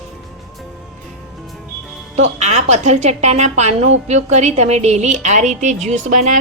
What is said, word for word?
તો આ પથ્થર ચટ્ટાના પાનનો ઉપયોગ કરી તમે ડેલી આ રીતે જ્યુસ બનાવી